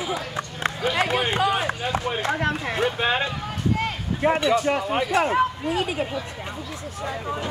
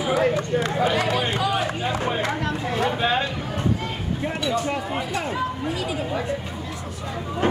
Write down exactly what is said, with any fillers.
Got this, Justin. Let's go. We need to get this.